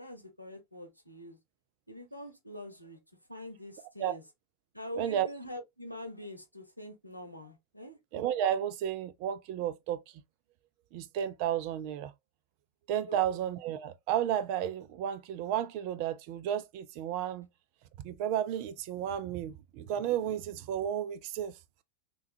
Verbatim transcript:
That's the correct word to use. It becomes luxury to find these Yeah. things that When will they are even help human beings to think normal. Eh? yeah, when they are even saying one kilo of turkey is ten thousand naira. Ten thousand naira. How will I buy one kilo? One kilo that you just eat in one, you probably eat in one meal. You cannot even eat it for one week safe.